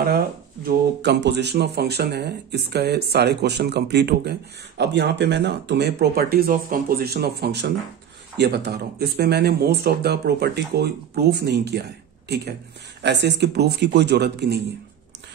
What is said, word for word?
हमारा जो composition of function है इसका सारे क्वेश्चन कंप्लीट हो गए। अब यहाँ पे मैं ना तुम्हें properties of composition of function ये बता रहा हूँ। इसमें मैंने मोस्ट ऑफ द प्रॉपर्टी को प्रूफ नहीं किया है, ठीक है। ऐसे इसके प्रूफ की कोई जरूरत भी नहीं है।